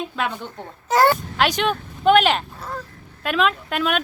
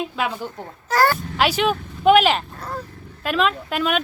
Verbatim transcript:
ബാ നമുക്ക് പോവാം. ഐശു പോവല്ലേ? തന്മോൾ തന്മോൾ